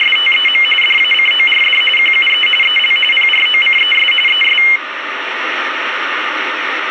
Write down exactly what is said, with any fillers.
(no speech)